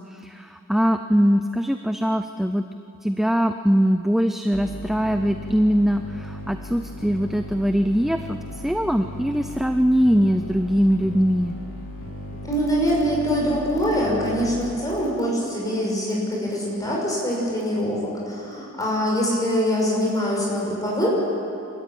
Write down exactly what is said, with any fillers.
А, м, скажи, пожалуйста, вот тебя, м, больше расстраивает именно отсутствие вот этого рельефа в целом или сравнение с другими людьми? Ну, наверное, и то, и другое. Конечно, в целом хочется видеть в зеркале результаты своих тренировок. А если я занимаюсь на групповых